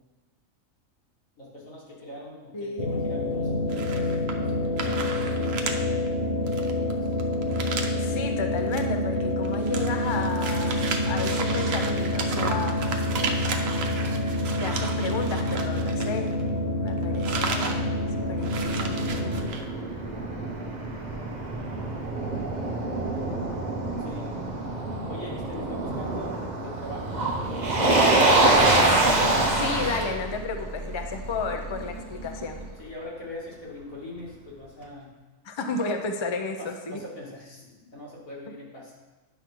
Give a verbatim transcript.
Las personas que crearon, que, que imaginaron todo eso. Sí, totalmente, porque cómo ayudas a, a ese pensamiento, o sea, te haces preguntas, pero no sé, me parece súper interesante. Sí. Oye, ¿y ustedes están buscando trabajo? Sí, dale, no te preocupes, gracias por, por la explicación. Sí, ahora que veas este brincolines, pues vas a, Voy a pensar en eso, vas, vas sí. a pensar, no vas a poder vivir en paz.